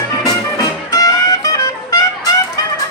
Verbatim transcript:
(no speech)